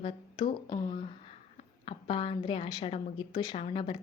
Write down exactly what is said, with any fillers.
ಇವತ್ತು ಹಬ್ಬ ಅಂದರೆ ಆಷಾಢ ಮುಗೀತು, ಶ್ರಾವಣ ಬರ್ತಾ